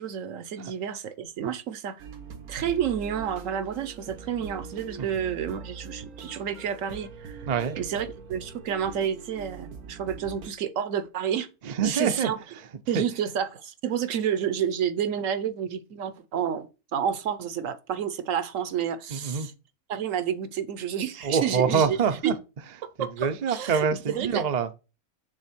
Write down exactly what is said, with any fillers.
choses, heu, assez diverses et c'est moi je trouve ça très mignon, enfin la Bretagne je trouve ça très mignon. Alors c'est peut-être parce que moi j'ai tou j'ai toujours vécu à Paris Ouais. et c'est vrai que je trouve que la mentalité, heu, je crois que de toute façon tout ce qui est hors de Paris, c'est simple, c'est juste ça. C'est pour ça que je je je j'ai déménagé, donc j'ai vécu en en enfin en France, c'est pas Paris, c'est pas la France, mais heu, Mmh mh. Paris m'a dégoûtée donc je je j'ai j'ai j'ai fui. Tu exagères quand même, c'est c'est vrai que la dur là.